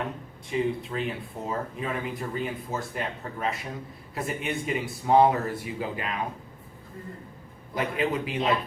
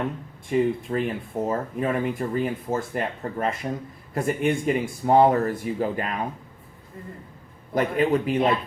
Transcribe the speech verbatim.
two, three, and four. You know what I mean? To reinforce that progression, because it is getting smaller as you go down. Mm-hmm. Like it would be like